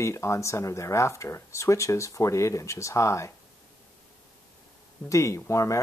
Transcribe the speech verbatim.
feet on center thereafter, switches forty-eight inches high. D. Warm air